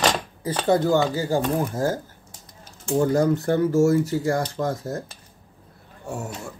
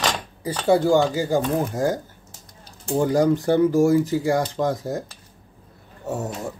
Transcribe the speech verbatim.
इसका जो आगे का मुंह है वो लमसम दो इंची के आसपास है और